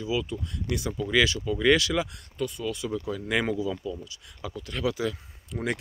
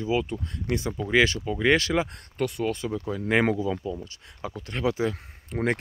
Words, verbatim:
životu nisam pogriješio, pogriješila, to su osobe koje ne mogu vam pomoći. Ako trebate u nekim